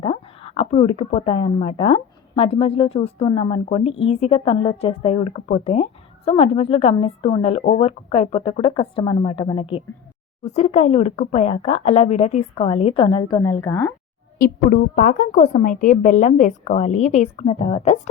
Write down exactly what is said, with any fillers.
అప్పుడు ఉడికిపోతాయి అన్నమాట. మధ్య మధ్యలో చూస్తూ ఉన్నాం అనుకోండి ఈజీగా తొనలు వచ్చేస్తాయి ఉడికిపోతే. సో మధ్య మధ్యలో గమనిస్తూ ఉండాలి, ఓవర్ కుక్ అయిపోతే కూడా కష్టం అనమాట మనకి. ఉసిరికాయలు ఉడికిపోయాక అలా విడ తీసుకోవాలి తొనలు తొనలుగా. ఇప్పుడు పాకం కోసం అయితే బెల్లం వేసుకోవాలి. వేసుకున్న తర్వాత